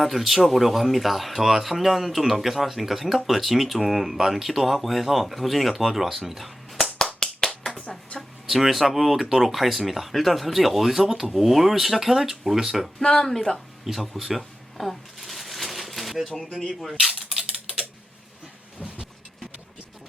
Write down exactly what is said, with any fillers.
하나둘 치워보려고 합니다. 제가 삼 년 좀 넘게 살았으니까 생각보다 짐이 좀 많기도 하고 해서 소진이가 도와주러 왔습니다. 짐을 싸보도록 하겠습니다. 일단 솔직히 어디서부터 뭘 시작해야 될지 모르겠어요. 나갑니다. 이사 고수야? 어. 내 정든 이불.